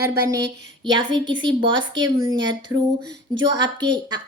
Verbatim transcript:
बने या फिर किसी बॉस के थ्रू जो आपके